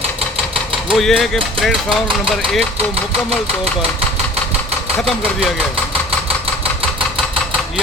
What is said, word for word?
वो ये है कि प्लेटफॉर्म नंबर एक को मुकम्मल तौर पर ख़त्म कर दिया गया है। ये